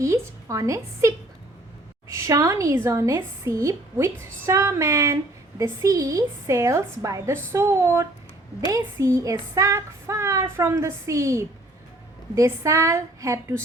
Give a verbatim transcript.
is on a ship. Sean is on a ship with Sherman. The sea sails by the shore. They see a shark far from the ship. They shall have to